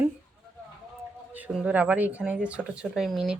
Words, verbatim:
সুন্দর। আবার এখানে যে ছোট ছোট এই মিনি